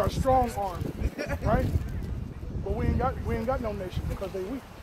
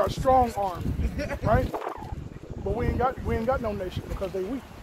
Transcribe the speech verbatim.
Our strong arm, right? But we ain't got we ain't got no nation because they weak.